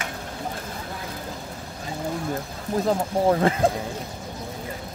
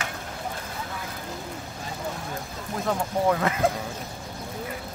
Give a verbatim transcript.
Mua sao mặt bồi mà.